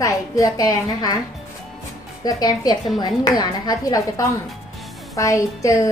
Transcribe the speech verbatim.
ใส่เกลือแกงนะคะเกลือแกงเปรียบเสมือนเหงื่อนะคะที่เราจะต้องไปเจอ